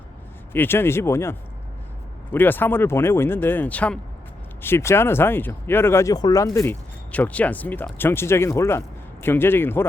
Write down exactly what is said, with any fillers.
이천이십오 년 우리가 삼월을 보내고 있는데 참 쉽지 않은 상황이죠. 여러 가지 혼란들이 적지 않습니다. 정치적인 혼란, 경제적인 혼란,